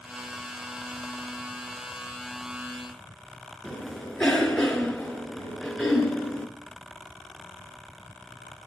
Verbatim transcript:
(no speech)